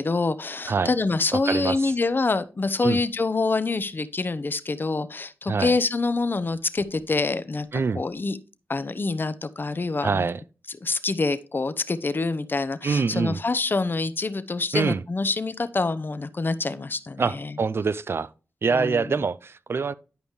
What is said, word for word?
ど、はい、ただ、ま、分そういう意味かります。では、ま、そういううん。情報は入手できるんですけど、時はい。計そのもののつけてて、なんかこうん。う、いいあの、いいなとか、あるいはもう、はい。つ好きでこうつけてるみたいな、うんそのフうん。ァッションの一部としてのうん。楽しみ方はもうなくなっちゃいましたあ、ね。ほんとですか。いうやいや、でん。も、これは